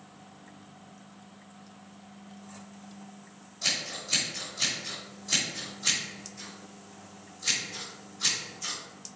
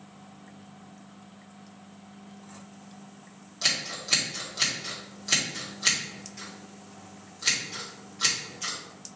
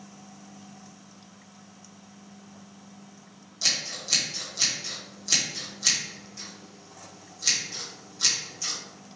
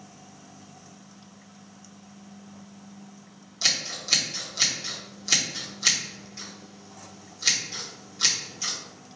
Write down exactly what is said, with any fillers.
(no speech)